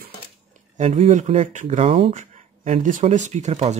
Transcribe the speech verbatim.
and we will connect ground, and this one is speaker positive.